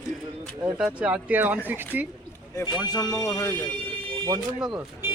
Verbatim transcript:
এটা হচ্ছে আর টি আর one sixty. বনশননগর হয়ে যাবে। বনশননগর